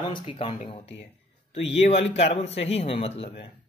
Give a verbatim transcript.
Carbons की counting होती है। तो ये वाली कार्बन से ही हमें मतलब है।